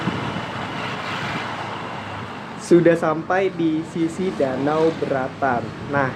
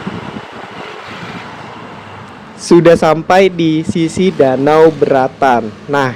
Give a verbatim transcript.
Sudah sampai di sisi Danau Beratan. Nah,